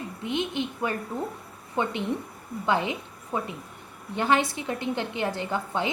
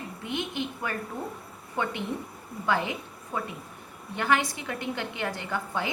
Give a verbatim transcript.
B equal to fourteen by fourteen. यहाँ इसकी cutting करके आ जाएगा फाइव